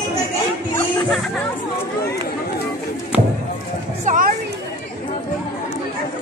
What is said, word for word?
Sorry.